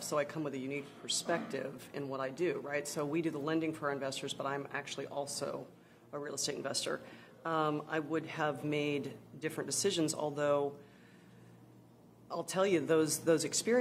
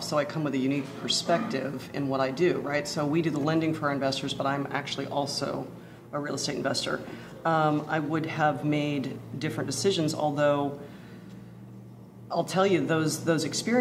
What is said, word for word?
So I come with a unique perspective in what I do, right? So we do the lending for our investors, but I'm actually also a real estate investor. Um, I would have made different decisions, although I'll tell you those those experiences